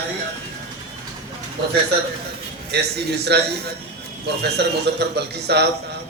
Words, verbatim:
professor S C Mishra ji, professor Muzaffar बल्की साहब,